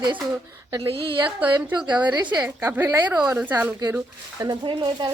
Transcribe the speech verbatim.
દઈશું એટલે એ એક તો એમ થયું કે હવે રહેશે કાં ભાઈ લઈ રોવાનું ચાલુ કર્યું અને ભાઈનો